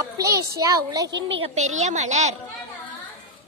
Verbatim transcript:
Malaysia உலகின் மிகப்பெரிய மலர்.